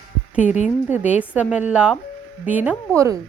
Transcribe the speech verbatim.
திரிந்து தேசமெல்லாம் தினம் ஒரு